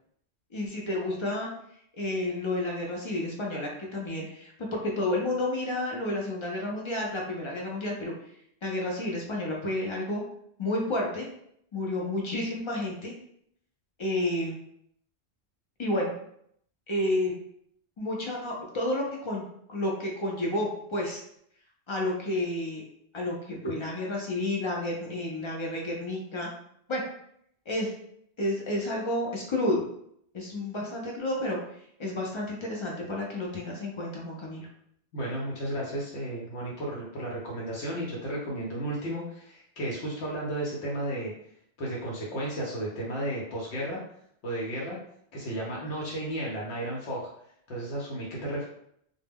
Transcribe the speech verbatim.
Y si te gusta eh, lo de la Guerra Civil Española, que también, pues porque todo el mundo mira lo de la Segunda Guerra Mundial, la Primera Guerra Mundial, pero la Guerra Civil Española fue algo muy fuerte, murió muchísima gente, eh, y bueno, eh, mucha, todo lo que con, lo que conllevó, pues, a lo que, a lo que fue la Guerra Civil, la, guer- eh, la Guerra de Guernica, bueno, es, es, es algo, es crudo, es un- bastante crudo, pero es bastante interesante para que lo tengas en cuenta, Juan Camilo. Bueno, muchas gracias, eh, Moni, por, por la recomendación y yo te recomiendo un último que es justo hablando de ese tema de, pues, de consecuencias o de tema de posguerra o de guerra que se llama Noche y Niebla, Night and Fog. Entonces asumí que te